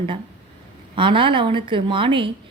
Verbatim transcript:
கொண்டான். ஆனால் அவனுக்கு மானே